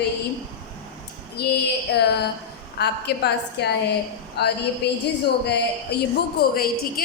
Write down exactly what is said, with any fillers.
ये आ, आपके पास क्या है, और ये पेजेस हो गए, ये बुक हो गई, ठीक है।